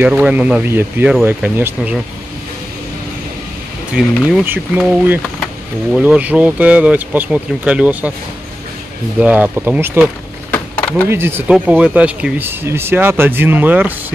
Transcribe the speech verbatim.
Первая на новье, первая, конечно же. Твинмилчик новый. Вольво желтая. Давайте посмотрим колеса. Да, потому что, ну, видите, топовые тачки висят. Один Мерс